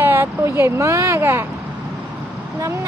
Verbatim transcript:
ตัวใหญ่มากอ่ะน้ำ